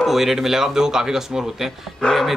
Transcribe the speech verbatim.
वही रेट मिलेगा। अब देखो काफ़ी कस्टमर होते हैं, क्योंकि हमें